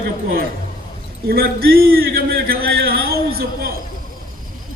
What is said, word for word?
kapor. Uladi kami kalaya haus apa?